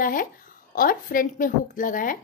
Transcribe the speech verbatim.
है और फ्रंट में हुक लगा है।